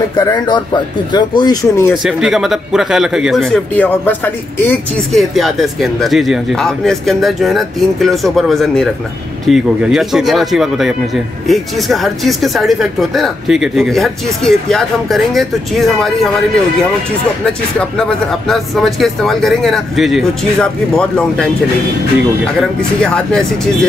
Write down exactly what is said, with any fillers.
Current और तो कोई इशू नहीं है। सेफ्टी का मतलब पूरा ख्याल रखा गया है, सेफ्टी है। और बस खाली एक चीज की एहतियात है इसके अंदर। जी जी जी, आपने इसके अंदर जो है ना तीन किलो से ऊपर वजन नहीं रखना। ठीक हो गया, ये अच्छी बहुत अच्छी बात बताई आपने से। एक चीज का हर चीज के साइड इफेक्ट होते हैं ना। ठीक है ठीक है, हर चीज की एहतियात हम करेंगे तो चीज हमारी हमारे लिए होगी। हम चीज को अपना चीज अपना अपना समझ के इस्तेमाल करेंगे ना, तो चीज आपकी बहुत लॉन्ग टाइम चलेगी। ठीक हो गया। अगर हम किसी के हाथ में ऐसी चीज